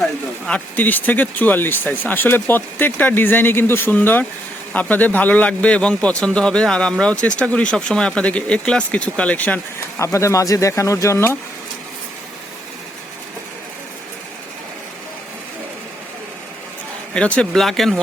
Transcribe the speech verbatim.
আটত্রিশ থেকে চুয়াল্লিশ সাইজ। আসলে প্রত্যেকটা ডিজাইনই কিন্তু সুন্দর, আপনাদের ভালো লাগবে এবং পছন্দ হবে। আর আমরাও চেষ্টা করি সবসময় আপনাদেরকে এ ক্লাস কিছু কালেকশন আপনাদের মাঝে দেখানোর জন্য। এটা হচ্ছে ব্ল্যাক অ্যান্ড